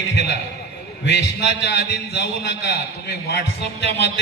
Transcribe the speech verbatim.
ठेला, व्यसनाच्या आधीन जाऊ नका. तुम्ही व्हॉट्सअपच्या माध्यमातून